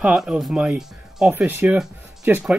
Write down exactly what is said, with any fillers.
part of my office here, just quite